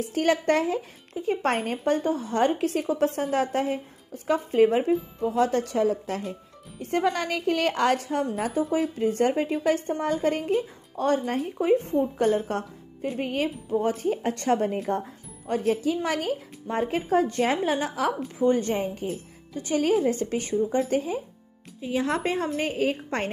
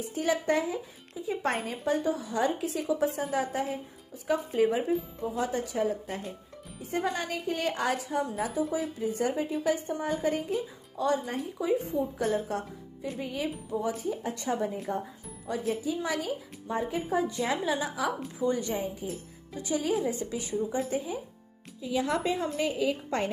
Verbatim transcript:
Tasty लगता है क्योंकि पाइनएप्पल तो हर किसी को पसंद आता है, उसका फ्लेवर भी बहुत अच्छा लगता है। इसे बनाने के लिए आज हम ना तो कोई प्रिजर्वेटिव का इस्तेमाल करेंगे और ना ही कोई फूड कलर का, फिर भी ये बहुत ही अच्छा बनेगा। और यकीन मानिए मार्केट का जैम लाना आप भूल जाएंगे। तो चलिए रेसिपी शुरू करते हैं। तो यहाँ पे हमने एक पाइनएप्पल